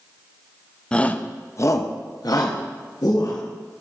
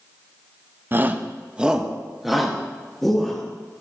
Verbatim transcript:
Ah, oh, ah, ooh.